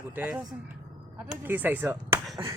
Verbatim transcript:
গোটেই কি চাইছ